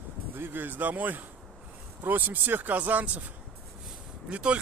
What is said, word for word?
Двигаясь домой, просим всех казанцев, не только